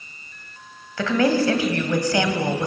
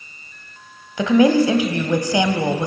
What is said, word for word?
The committee's interview with Samuel was